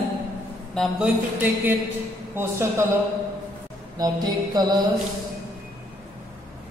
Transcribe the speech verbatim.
Now I'm going to take it poster color. Now take colors.